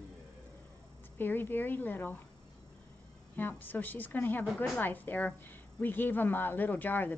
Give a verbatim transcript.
It's very, very little. Yep, so she's going to have a good life there. We gave them a little jar of the